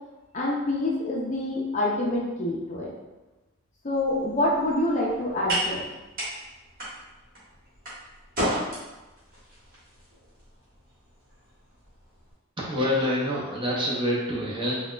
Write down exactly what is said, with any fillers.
and peace is the ultimate key to it. So, what would you like to add here? Well, uh, you know, that's a great to hear.